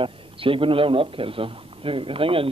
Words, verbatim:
Skal jeg ikke begynde at lave en opkald, så? Jeg ringer